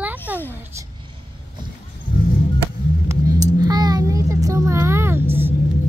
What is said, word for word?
Leopard. Hi, I need to do my hands.